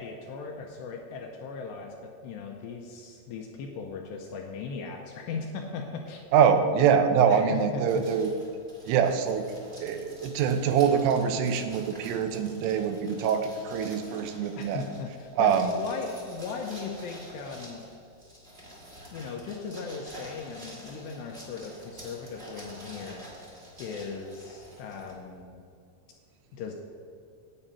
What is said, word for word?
editorial, or sorry, editorialized, but you know, these these people were just like maniacs, right? Oh yeah, no, I mean like they're, they're yes, like to to hold a conversation with a Puritan today would be to talk to the craziest person with the net. Um, why why do you think? Um, you know, just as I was saying, I mean, even our sort of conservative wing here is um, does.